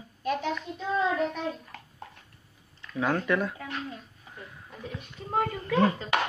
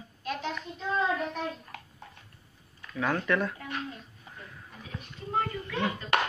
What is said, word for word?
Di atas itu ada tali. Nanti lah. Ada istimewa juga. Hmm.